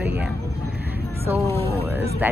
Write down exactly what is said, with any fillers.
रही है. So is that